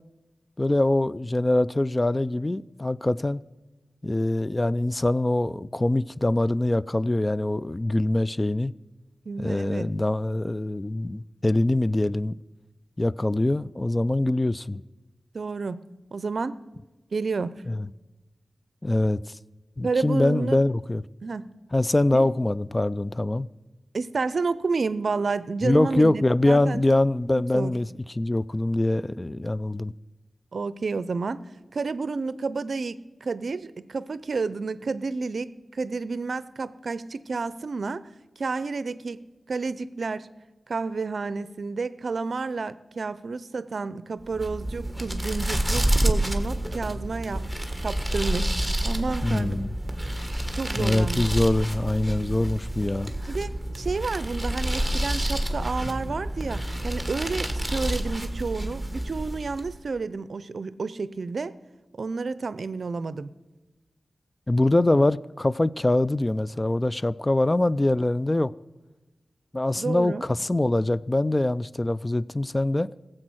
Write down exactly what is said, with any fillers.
böyle o jeneratör Jale gibi hakikaten e, yani insanın o komik damarını yakalıyor, yani o gülme şeyini, e, Gülme, evet. da, e, telini mi diyelim, yakalıyor. O zaman gülüyorsun. Doğru. O zaman geliyor. Evet. Evet. Kim, ben ben Karaburun'un okuyorum. Heh. Ha, sen daha okumadın, pardon, tamam. İstersen okumayayım vallahi, canıma Yok yok, minnet. ya bir Zaten an bir çok an ben, ben zor. mes- ikinci okudum diye e, yanıldım. Okey o zaman. Karaburunlu kabadayı Kadir, kafa kağıdını Kadirlilik, Kadir Bilmez kapkaççı Kasım'la Kahire'deki Kalecikler kahvehanesinde kalamarla kafuruz satan kaparozcu kuzguncu Rus kozmonot Kazım'a yap, kaptırmış. Aman tanrım, Hmm. çok Evet, bu zorlanmış. zor. Aynen, zormuş bu ya. Bir de şey var bunda, hani eskiden şapka ağlar vardı ya. Yani öyle söyledim birçoğunu. Birçoğunu yanlış söyledim o, ş- o, o şekilde. Onlara tam emin olamadım. E, burada da var, kafa kağıdı diyor mesela. Orada şapka var ama diğerlerinde yok. Ve aslında o Doğru. Kasım olacak. Ben de yanlış telaffuz ettim, sen de.